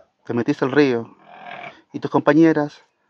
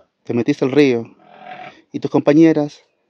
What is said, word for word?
te metiste al río y tus compañeras